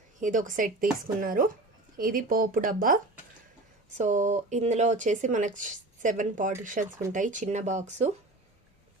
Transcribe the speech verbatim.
ఇది ఒక సెట్ తీసుకున్నారు. ఇది పోపు డబ్బా. సో ఇందులో వచ్చేసి మనకు సెవెన్ పార్టిషన్స్ ఉంటాయి, చిన్న బాక్సు.